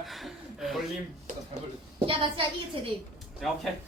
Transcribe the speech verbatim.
걸림. 야, 나 진짜 이게 제대. 야, 오케이.